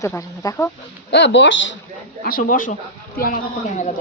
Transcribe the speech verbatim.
পারিনি দেখো। বস, আসো বসো, তুই আমার কাছে ক্যামেরা